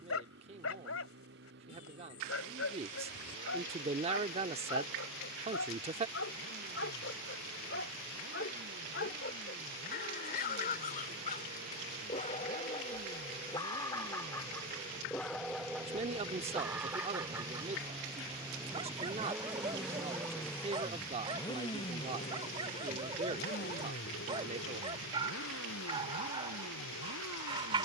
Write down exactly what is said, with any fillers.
maid came home, she had begun three weeks into the Narragansett country to fetch. Many of themselves, but the other ones were made which cannot be in favor of God, by using God, being very tough by nature.